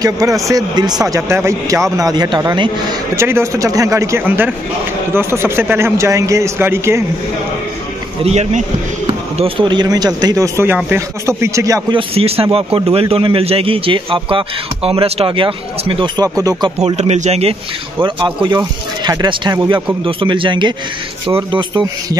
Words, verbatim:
के ऊपर से दिल सा आ जाता है भाई, क्या बना दिया टाटा ने। तो चलिए दोस्तों चलते हैं गाड़ी के अंदर। तो दोस्तों सबसे पहले हम जाएंगे इस गाड़ी के रियर में। तो दोस्तों रियर में चलते ही दोस्तों यहाँ पे दोस्तों पीछे की आपको जो सीट्स हैं वो आपको डुअल टोन में मिल जाएगी। ये आपका आर्मरेस्ट आ गया, इसमें दोस्तों आपको दो कप होल्डर मिल जाएंगे और आपको जो हेडरेस्ट हैं वो भी आपको दोस्तों मिल जाएंगे। तो दोस्तों